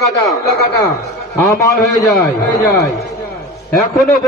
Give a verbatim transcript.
আমার হয়ে যায় এখনো